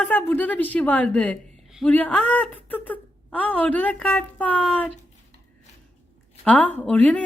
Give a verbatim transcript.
Sen burada da bir şey vardı. Buraya aa tut tut tut. Aa orada da kalp var. Aa oraya ne